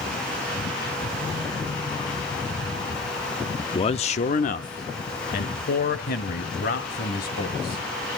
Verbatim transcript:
was, sure enough, and poor Henry dropped from his horse.